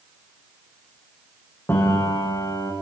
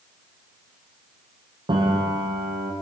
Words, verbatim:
(no speech)